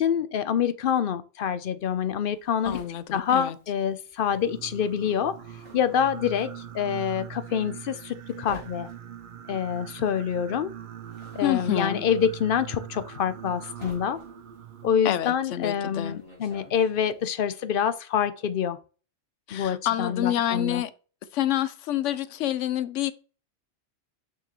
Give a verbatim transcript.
için, eee, americano tercih ediyorum. Hani, americano bir tık Anladım, daha, evet. eee, sade içilebiliyor ya da direkt, eee, kafeinsiz sütlü kahve, eee, söylüyorum. Hı Emm, yani, hı. evdekinden çok çok farklı aslında. O Evet, yüzden, tabii ki de. emm, hani, ev ve dışarısı biraz fark ediyor bu açıdan Anladım. baktığımda. Yani, sen aslında ritüelini bir